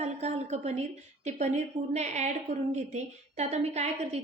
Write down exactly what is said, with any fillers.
हलका हलका पनीर ते पनीर पूर्ण ॲड करून घेते. तर आता मी काय करते